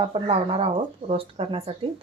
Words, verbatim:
आपण लावणार आहोत रोस्ट करण्यासाठी.